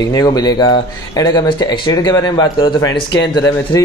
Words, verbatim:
देखने को मिलेगा। एंड अगर मैं इसके एक्सटेरियर के बारे में बात करूँ तो फ्रेंड इसके अंदर में थ्री